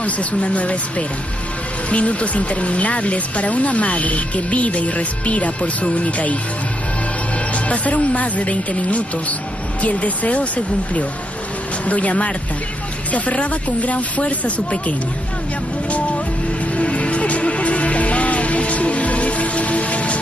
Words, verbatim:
entonces una nueva espera. Minutos interminables para una madre que vive y respira por su única hija. Pasaron más de veinte minutos y el deseo se cumplió. Doña Marta se aferraba con gran fuerza a su pequeña. No, mi amor.